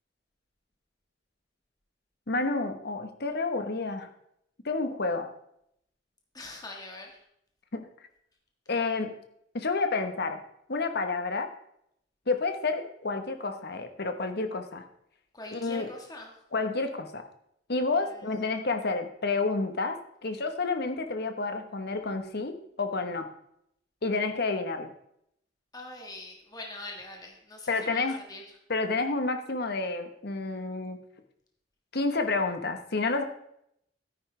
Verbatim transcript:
Manu, oh, estoy re aburrida. Tengo un juego. Ay, a ver. Eh, yo voy a pensar una palabra que puede ser cualquier cosa, eh, pero cualquier cosa. ¿Cualquier Y cosa? cualquier cosa. Y vos me Mm, tenés que hacer preguntas que yo solamente te voy a poder responder con sí o con no. Y tenés que adivinarlo. Ay, bueno, dale, dale. No sé Pero si me va a tenés, salir. pero tenés un máximo de mm, quince preguntas. Si no los,